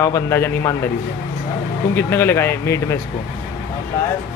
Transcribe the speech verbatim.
अब अंदाजा नहीं ईमानदारी से तुम कितने का लगाए मीट में इसको?